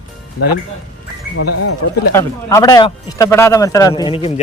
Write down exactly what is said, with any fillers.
അവിടെയോ ഇഷ്ടപ്പെടാത്ത മത്സരാർത്ഥി? എനിക്കും